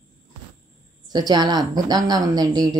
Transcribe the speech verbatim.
So చాలా అద్భుతంగా ఉందండి.